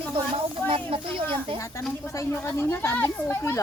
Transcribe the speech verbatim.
Matuyo yan, te. Natanong ko sa inyo kanina, sabi niyo okay lang.